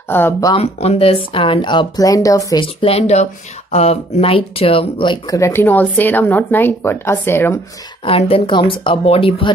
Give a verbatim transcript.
uh, balm on this, and a blender, face blender, uh, night uh, like retinol serum, not night but a serum, and then comes a body butter.